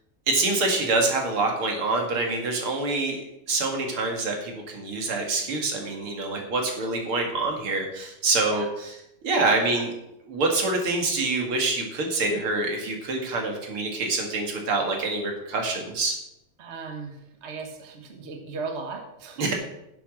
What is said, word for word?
It seems like she does have a lot going on, but I mean, there's only so many times that people can use that excuse. I mean, you know, like what's really going on here? So, yeah, I mean, what sort of things do you wish you could say to her if you could kind of communicate some things without like any repercussions? Um, I guess y you're a lot.